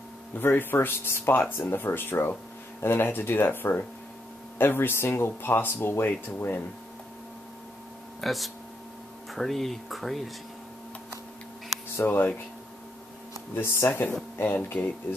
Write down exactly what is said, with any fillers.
the very first spots in the first row, and then I had to do that for every single possible way to win. That's pretty crazy. So like, this second AND gate is